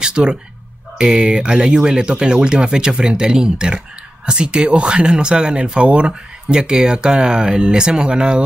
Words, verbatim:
Tour eh, a la Juve le toca en la última fecha frente al Inter. Así que ojalá nos hagan el favor, ya que acá les hemos ganado.